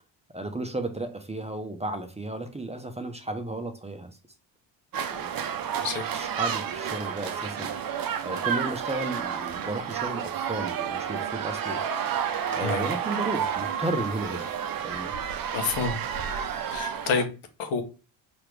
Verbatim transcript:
أنا كل شوية باترقّى فيها وباعلى فيها، ولكن للأسف أنا مش حاببها ولا طايقها أساسًا. يا مش ساتر! حابب الشغل ده أساسًا، آآ كل يوم باشتغل باروح لشغل قرفان، مش مبسوط أصلًا، آآ آه. ولكن باروح، مضطر إن أنا آجي، فاهمني؟ مفهوم. طيب هو